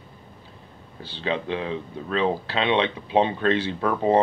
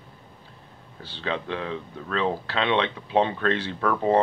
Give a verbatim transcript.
This has got the, the real, kind of like the plum crazy purple on